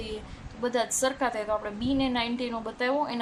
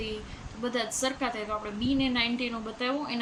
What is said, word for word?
બધા જ સરખા થાય. તો આપણે બીને નાઇન્ટીનો બતાવ્યો, એના